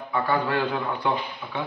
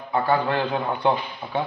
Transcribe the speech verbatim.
आकाश भाई असून असो आकाश